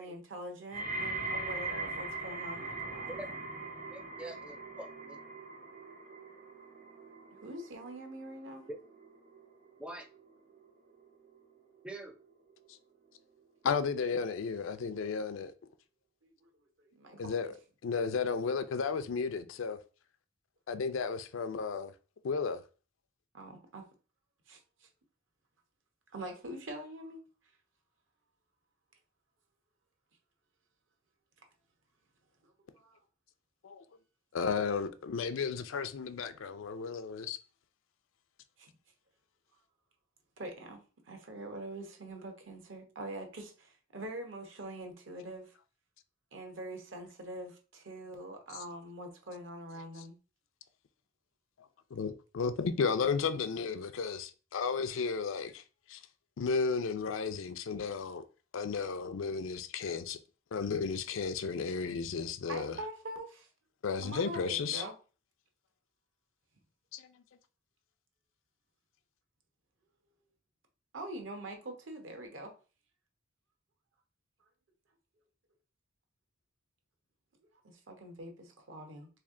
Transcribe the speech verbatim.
intelligent and aware of what's going on like around yeah. Yeah. Who's yelling at me right now? What? Dude. I don't think they're yelling at you. I think they're yelling at. Michael. Is that no? Is that on Willow? Because I was muted, so I think that was from uh, Willow. Oh, I, I'm like, who's yelling at me? I don't. Maybe it was the person in the background where Willow is. But yeah, I forget what I was saying about Cancer. Oh yeah, just very emotionally intuitive and very sensitive to um, what's going on around them. Well, well, thank you. I learned something new because I always hear like moon and rising. So now I know moon is Cancer. Uh, moon is Cancer and Aries is Hi, the Precious. rising. Come Hey, on in, Precious. girl. Oh, you know Michael too. There we go. This fucking vape is clogging.